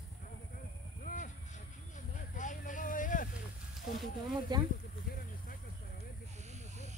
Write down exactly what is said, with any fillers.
Continuamos ya.